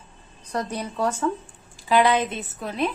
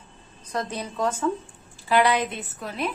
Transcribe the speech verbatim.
so దీనికోసం కడాయి తీసుకొని